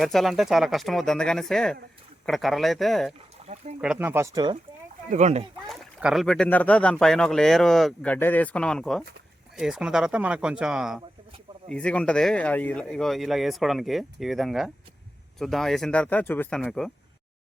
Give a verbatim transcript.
పేర్చాలంటే చాలా కష్టం అవుతుంది. అందుకనేసి ఇక్కడ కర్రలు అయితే పెడుతున్నాం. ఫస్ట్ ఇదిగోండి, కర్రలు పెట్టిన తర్వాత దానిపైన ఒక లేయర్ గడ్డ వేసుకున్నాం అనుకో, వేసుకున్న తర్వాత మనకు కొంచెం ఈజీగా ఉంటుంది ఇగో ఇలా వేసుకోవడానికి. ఈ విధంగా చూద్దాం, వేసిన తర్వాత చూపిస్తాను మీకు.